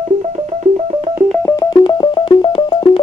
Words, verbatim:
(no speech)